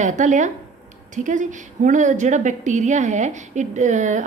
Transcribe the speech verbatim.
ਲੈ ਤਾਂ ਲਿਆ, ठीक है जी। हुण जिहड़ा बैक्टीरिया है ये